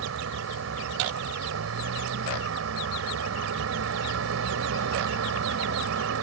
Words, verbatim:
(no speech)